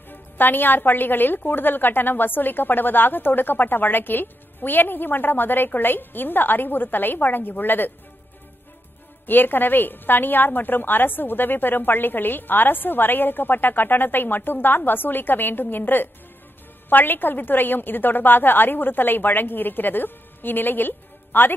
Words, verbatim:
தனியார் பள்ளிகளில் கூடுதல் கட்டணம் வசூலிக்கப்படுவதாக தொடுக்கப்பட்ட வழக்கில் உயர்நீதிமன்ற மதுரை கிளை இந்த அறிவுறுத்தலை வழங்கியுள்ளது. ஏற்கனவே தனியார் மற்றும் அரசு உதவி பெறும் பள்ளிகளில் அரசு வரையறுக்கப்பட்ட கட்டணத்தை மட்டும்தான் வசூலிக்க வேண்டும் என்று பள்ளிக்கல்வித்துறையும் இது தொடர்பாக அறிவுறுத்தலை வழங்கியிருக்கிறது. இந்நிலையில்